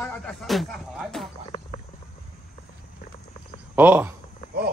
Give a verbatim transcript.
哦。